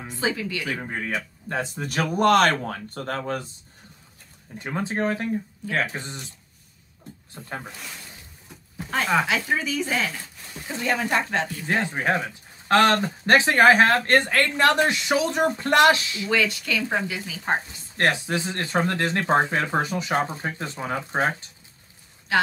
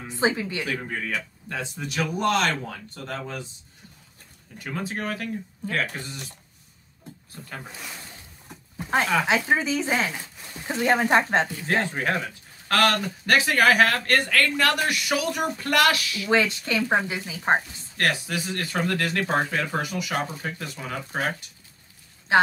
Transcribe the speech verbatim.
Sleeping Beauty. Sleeping Beauty, yep. That's the July one. So that was two months ago, I think? Yep. Yeah, because this is September. I, ah. I threw these in because we haven't talked about these Yes, yet. we haven't. Um, next thing I have is another shoulder plush. Which came from Disney Parks. Yes, this is it's from the Disney Parks. We had a personal shopper pick this one up, correct?